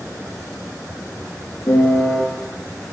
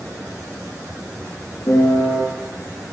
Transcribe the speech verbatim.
(no speech)